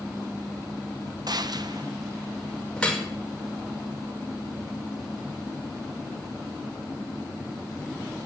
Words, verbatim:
(no speech)